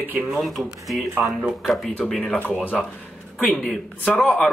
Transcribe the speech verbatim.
che non tutti hanno capito bene la cosa. Quindi sarò a